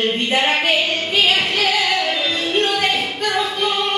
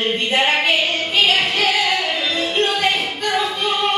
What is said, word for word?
Olvidará que el viaje lo destrozó.